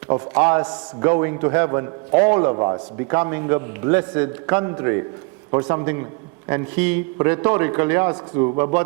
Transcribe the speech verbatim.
of us going to heaven, all of us becoming a blessed country or something. And he rhetorically asks you, but